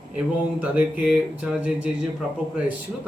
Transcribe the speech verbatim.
এবং তাদেরকে যারা যে যে প্রাপকরা এসেছিল